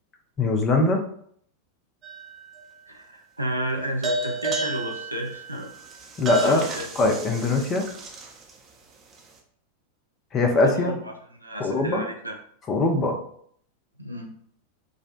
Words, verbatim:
نيوزيلندا. آه، الترتيب حلو بس لا. طيب اندونيسيا هي في اسيا؟ في اوروبا؟ في اوروبا.